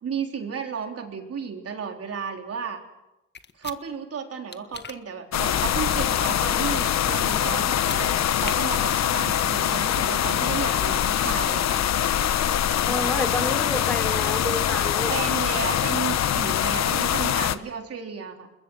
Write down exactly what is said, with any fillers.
มีสิ่งแวดล้อมกับเด็กผู้หญิงตลอดเวลาหรือว่าเขาไปรู้ตัวตอนไหนว่าเขาเป็นแต่แบบเขาเพิ่งเป็นตอนที่เออแต่ตอนนี้อยู่ไปแล้วดูตามแล้วเป็นเป็นที่ออสเตรเลียค่ะ